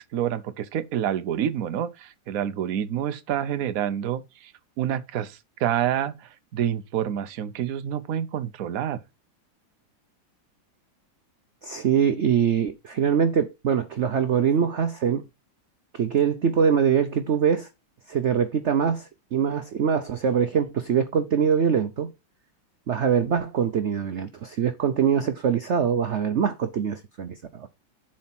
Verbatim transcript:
logran, porque es que el algoritmo, ¿no? El algoritmo está generando una cascada de información que ellos no pueden controlar. Sí, y finalmente, bueno, es que los algoritmos hacen que, que el tipo de material que tú ves se te repita más y más y más. O sea, por ejemplo, si ves contenido violento, vas a ver más contenido violento. Si ves contenido sexualizado, vas a ver más contenido sexualizado.